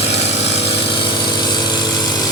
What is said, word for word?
(no speech)